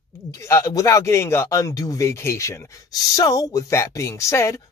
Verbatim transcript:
uh, without getting an undue vacation. So, with that being said,